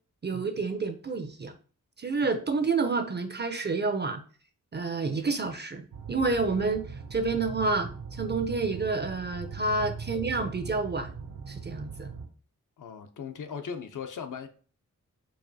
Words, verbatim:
有一点点不一样。就是冬天的话，可能开始要晚，呃，一个小时，因为我们这边的话，像冬天一个呃，它天亮比较晚，是这样子。哦，冬天哦，就你说上班